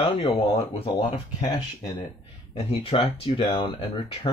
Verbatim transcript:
found your wallet with a lot of cash in it, and he tracked you down and returned